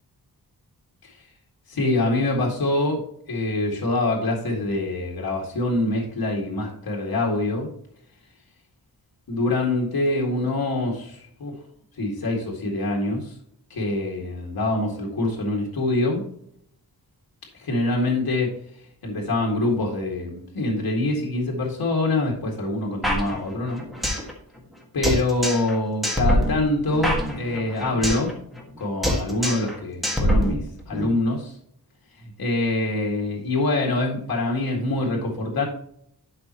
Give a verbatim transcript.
Sí, a mí me pasó, eh, yo daba clases de grabación, mezcla y máster de audio durante unos, uf, sí, seis o siete años que dábamos el curso en un estudio. Generalmente empezaban grupos de sí, entre diez y quince personas, después alguno continuaba, otro no. Pero cada tanto eh, hablo con algunos de los que fueron mis alumnos. Eh, y bueno, es- para mí es muy reconfortante